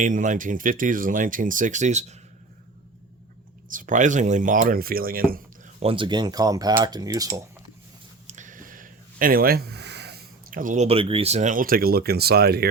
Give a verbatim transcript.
in the nineteen fifties and nineteen sixties. Surprisingly modern feeling and once again compact and useful. Anyway, has a little bit of grease in it. We'll take a look inside here.